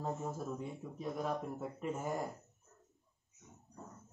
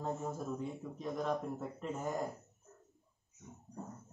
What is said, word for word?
क्यों ज़रूरी है? क्योंकि अगर आप इन्फेक्टेड है